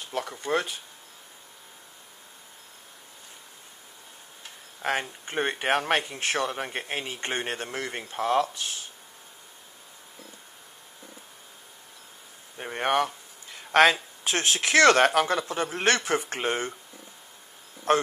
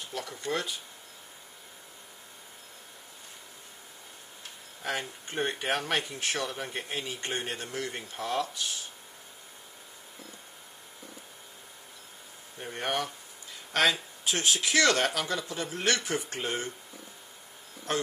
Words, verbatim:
block of wood and glue it down, making sure I don't get any glue near the moving parts. There we are. And to secure that, I'm going to put a loop of glue